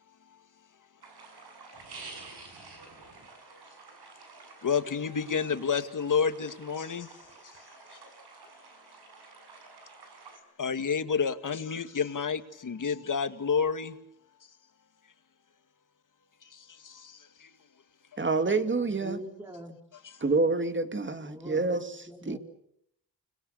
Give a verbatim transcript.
Well, can you begin to bless the Lord this morning? Are you able to unmute your mics and give God glory? Hallelujah. Glory to God. Yes.